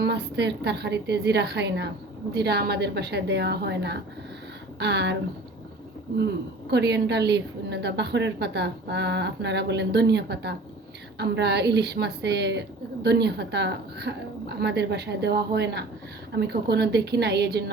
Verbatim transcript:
মাছের তরকারিতে জিরা খাই না, জিরা আমাদের বাসায় দেওয়া হয় না। আর কোরিয়ান্ডার লিফ বাখরের পাতা বা আপনারা বলেন ধনিয়া পাতা, আমরা ইলিশ মাছে ধনিয়া পাতা আমাদের বাসায় দেওয়া হয় না, আমি কখনো দেখি না, এই জন্য